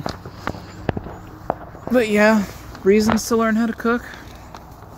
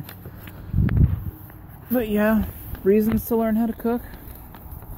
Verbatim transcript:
But yeah, reasons to learn how to cook.